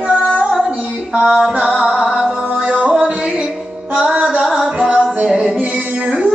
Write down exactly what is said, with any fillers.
花のようにただ風に言う